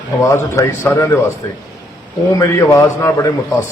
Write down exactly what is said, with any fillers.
ਆਵਾਜ਼ ਉਠਾਈ ਸਾਰਿਆਂ ਦੇ ਵਾਸਤੇ, ਉਹ ਮੇਰੀ ਆਵਾਜ਼ ਨਾਲ ਬੜੇ ਮੁਤਾਸਿਰ